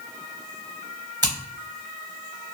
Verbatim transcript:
(no speech)